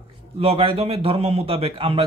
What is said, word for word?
লগারিদমের ধর্ম মোতাবেক আমরা